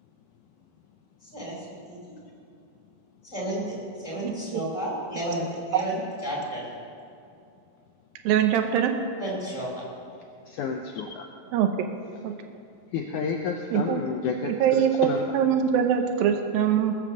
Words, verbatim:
seventh seventh shloka eleventh eleventh chapter eleventh chapter tenth shloka seventh shloka. Okay, okay. If I ekastam jagat krishnam